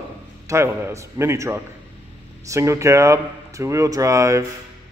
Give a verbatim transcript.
title has, mini truck, single cab, two-wheel drive,